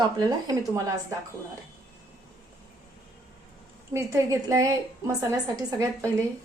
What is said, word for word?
आपल्याला हे मी तुम्हाला आज दाखवणार आहे. मी इथे घेतलाय मसाल्यासाठी सगळ्यात पहिले